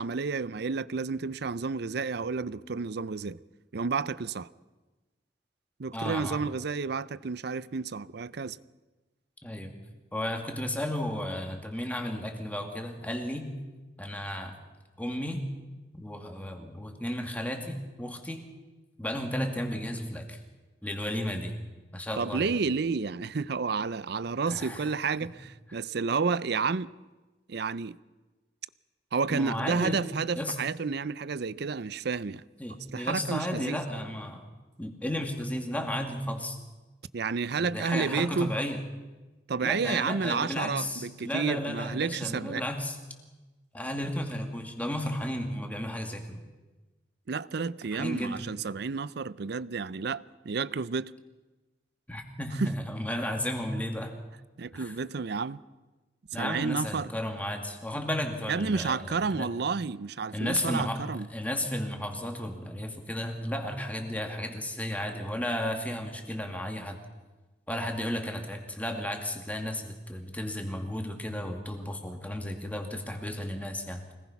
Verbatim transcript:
عمليه يقوم قايل لك لازم تمشي على نظام غذائي، هقول لك دكتور نظام غذائي يقوم بعتك لصاحبه، دكتور اه النظام اه الغذائي يبعتك لمش عارف مين صاحبه، وهكذا. ايوه. هو أنا كنت بسأله آه، طب مين عامل الاكل بقى وكده، قال لي انا امي و- واتنين من خالاتي واختي بقى لهم ثلاث ايام بيجهزوا في الاكل للوليمه دي. ما شاء طب الله ليه يعني. ليه يعني هو على على راسي وكل حاجه، بس اللي هو يا عم يعني، هو ما هو كان ده عادي هدف هدف يا في حياته انه يعمل حاجه زي كده؟ انا مش فاهم يعني، اصل يا حركه اسطى، مش عادي، لذيذه. لا ما ايه اللي مش لذيذ، لا عادي خالص. يعني هلك دي حاجه اهل حركه بيته طبيعيه. طبيعيه يا لا عم، لا العشرة بالعكس، لا لا بالكتير لا ما لا يا قالكش باشا، لا سبعة. بالعكس. اهل البيت ما تعرفوش، ده هم فرحانين هم بيعملوا حاجه زي كده. لا تلات فرحانين ايام عشان جدا. سبعين نفر بجد يعني، لا ياكلوا في بيتهم. امال عازمهم ليه بقى؟ ياكلوا في بيتهم يا عم، يا عم سبعين الناس نفر. هتتكرم عادي، وخد بالك بتوع يا ابني ال... مش على الكرم ال- والله، مش على الناس الفلوس في ولا على المح... الكرم. الناس في المحافظات والأرياف وكده، لا الحاجات دي حاجات أساسية عادي، ولا فيها مشكلة مع أي حد. ولا حد يقول لك أنا تعبت، لا بالعكس، تلاقي الناس بت... بتبذل مجهود وكده وبتطبخ وكلام زي كده وتفتح بيوتها للناس يعني.